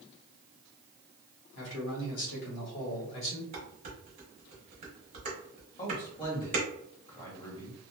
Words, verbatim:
After running a stick in the hole, I soon... Oh, splendid, cried Ruby.